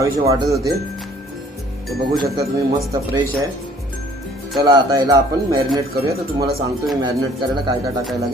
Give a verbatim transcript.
वाटत होते तर बघू शकता तुम्ही मस्त फ्रेश आहे। चला आता याला आपण मॅरिनेट करूया, तर तुम्हाला सांगतो मी मॅरिनेट करायला काय काय टाकायला लागेल।